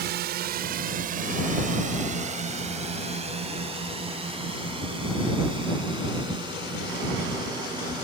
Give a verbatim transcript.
(no speech)